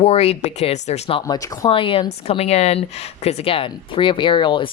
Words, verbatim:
worried because there's not much clients coming in, because again, Three of Ariel is